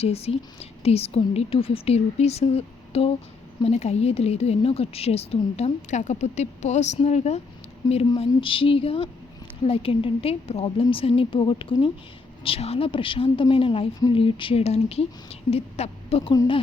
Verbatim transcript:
చేసి తీసుకోండి. Two fifty రూపీస్తో మనకు అయ్యేది లేదు, ఎన్నో ఖర్చు చేస్తూ ఉంటాం. కాకపోతే పర్సనల్గా మీరు మంచిగా లైక్ ఏంటంటే ప్రాబ్లమ్స్ అన్నీ పోగొట్టుకుని చాలా ప్రశాంతమైన లైఫ్ని లీడ్ చేయడానికి ఇది తప్పకుండా